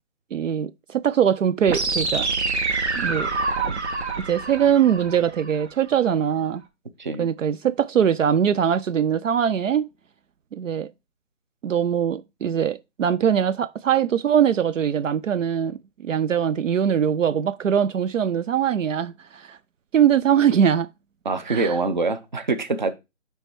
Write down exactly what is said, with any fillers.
이 세탁소가 존폐 그러니까 뭐 이제 세금 문제가 되게 철저하잖아. 그치. 그러니까 이제 세탁소를 이제 압류당할 수도 있는 상황에 이제 너무 이제 남편이랑 사 사이도 소원해져 가지고 이제 남편은 양자호한테 이혼을 요구하고 막 그런 정신없는 상황이야. 힘든 상황이야. 아 그게 영화인 거야? 아 이렇게 다